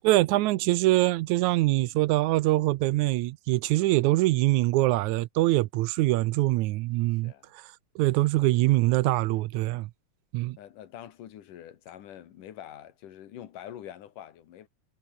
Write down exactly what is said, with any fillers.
对，他们其实就像你说的，澳洲和北美也其实也都是移民过来的，都也不是原住民。嗯，是。对，都是个移民的大陆。对，嗯。那那当初就是咱们没把，就是用白鹿原的话就没